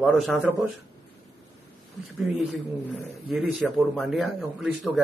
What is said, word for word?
Ο άλλος άνθρωπος που έχει γυρίσει από Ρουμανία, έχουν κλείσει τον